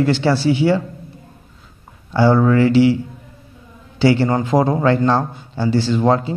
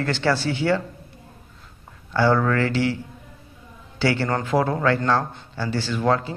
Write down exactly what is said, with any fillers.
You guys can see here I already taken one photo right now, and this is working.